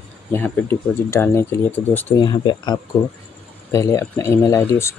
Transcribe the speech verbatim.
यहाँ पे डिपॉजिट डालने के लिए। तो दोस्तों यहाँ पे आपको पहले अपना ईमेल आईडी उस